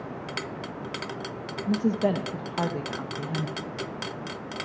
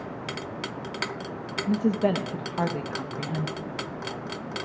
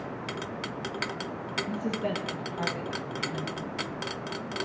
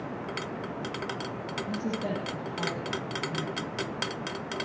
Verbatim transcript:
Missus Bennet could hardly comprehend him.